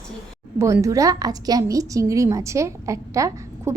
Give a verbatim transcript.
বন্ধুরা আজকে আমি চিংড়ি মাছের একটা খুব